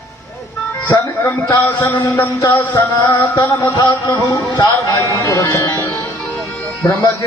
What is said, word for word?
सनकम चा सनंदम चा सनातन मथात्मभू चार भाई को रचना ब्रह्मा जी